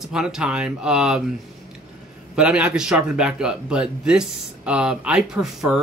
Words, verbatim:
upon a time. Um, but I mean, I could sharpen it back up. But this, uh, I prefer